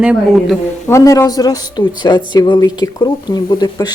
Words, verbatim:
Не буду. Вони розростуться, а ці великі крупні, буде пишніше.